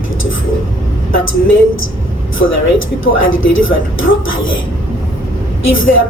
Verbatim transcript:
beautiful, but meant for the right people and delivered properly. If they are